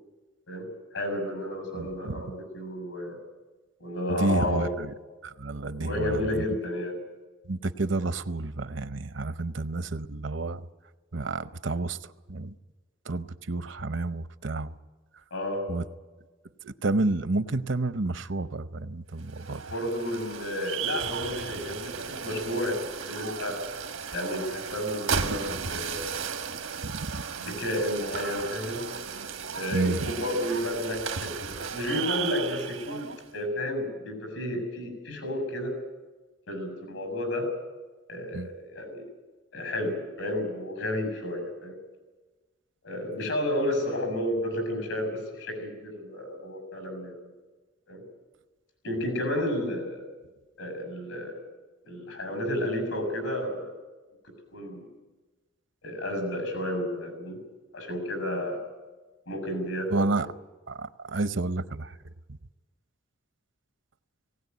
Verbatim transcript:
فاهم؟ حابب ان انا مثلا اقضي فيه و- وان انا دي هواية. اعوم. لا دي هواية هواية جميلة انت. جدا يعني. انت كده رسول بقى، يعني عارف انت الناس اللي هو بتاع وسط، تربي طيور حمام وبتاع، اه، وتعمل ممكن تعمل مشروع بقى، فاهم انت الموضوع ده. برضو ال- لا هو مش هي مش فكرة مشروع، ان انت يعني تهتم مثلا ب- بكائن معين، فاهم؟ آه، يكون مم. برضه يبان لك، مش بيبان لك بس يكون آه، فاهم، بيبقى فيه في في شعور كده في ال- في الموضوع ده. مم. آه، يعني حلو، فاهم؟ وغريب شوية، فاهم؟ آه، مش هقدر اقول الصراحة ان هو بيبادلك المشاعر، بس بشكل كبير آه، هو فعلا بيبقى، فاهم؟ يمكن كمان ال ال الحيوانات الأليفة وكده ممكن تكون آه، أصدق شوية من البني آدمين، عشان كده ممكن ديت. وانا عايز اقول لك على حاجة.